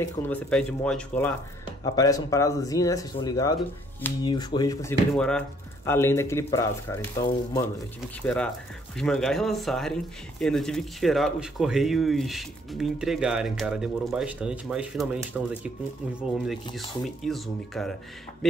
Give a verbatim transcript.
Quando você pede mod colar, aparece um prazozinho, né? Vocês estão ligados? E os correios conseguem demorar além daquele prazo, cara. Então, mano, eu tive que esperar os mangás lançarem e ainda tive que esperar os correios me entregarem, cara. Demorou bastante, mas finalmente estamos aqui com uns volumes aqui de Sumi Izumi, cara.